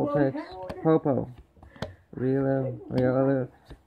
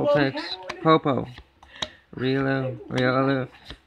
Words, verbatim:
Popo, Popo, Rilo, Rilo.